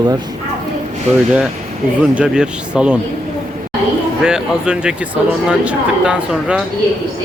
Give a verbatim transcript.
Böyle uzunca bir salon. Ve az önceki salondan çıktıktan sonra